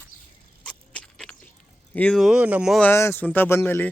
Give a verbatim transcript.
ಇದು ನಮ್ಮವ್ವ ಸುಂಟ ಬಂದ್ಮೇಲೆ